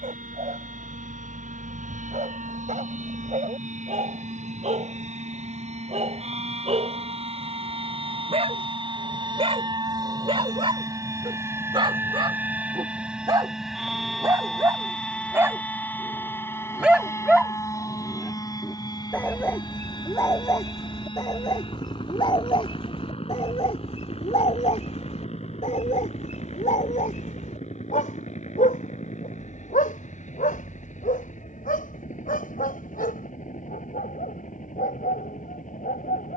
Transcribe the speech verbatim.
(no speech)